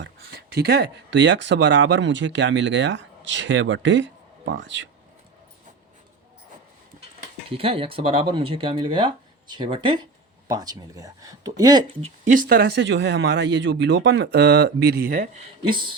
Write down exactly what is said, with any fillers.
ठीक है, तो x बराबर मुझे क्या मिल गया, छः बटे पाँच। ठीक है, x बराबर मुझे क्या मिल गया, छः बटे पाँच मिल गया। तो ये इस तरह से जो है हमारा ये जो विलोपन विधि है, इस